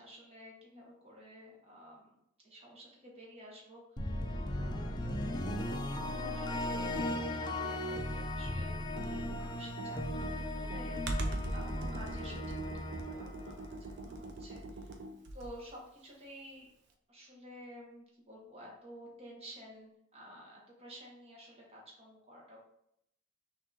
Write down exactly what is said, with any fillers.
আসলে কিভাবে করে আম এই সমস্যা থেকে বেরিয়ে আসবো? আসলে মানসিক চাপের মধ্যে পড়ে আ কোনো কাজই সঠিক মতো করতে পারবো না আমার কাছে মনে হচ্ছে। তো সবকিছুতেই আসলে উম কি বলবো? এত টেনশন, আ এত প্রেশার নিয়ে আসলে কাজকর্ম করাটাও